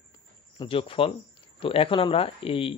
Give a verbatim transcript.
যোগফল। তো এখন আমরা এই